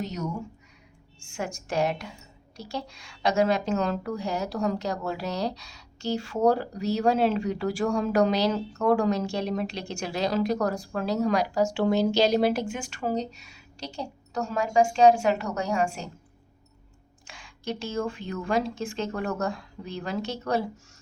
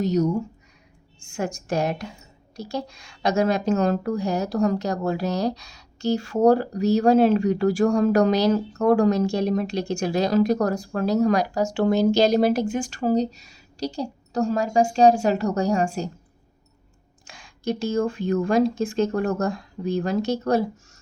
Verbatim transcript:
You such that, ठीक है। अगर मैपिंग ऑन टू है तो हम क्या बोल रहे हैं कि for we one and we to जो हम डोमेन को डोमेन के एलिमेंट लेके चल रहे हैं उनके कॉरस्पॉन्डिंग हमारे पास डोमेन के एलिमेंट एग्जिस्ट होंगे, ठीक है। तो हमारे पास क्या रिजल्ट होगा यहाँ से कि टी ऑफ यू वन किसके इक्वल होगा, वी वन के इक्वल,